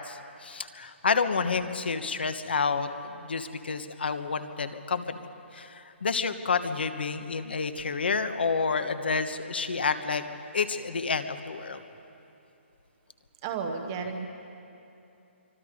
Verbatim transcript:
I don't want him to stress out just because I wanted company. Does your cat enjoy being in a career or does she act like it's the end of the world? Oh, get it.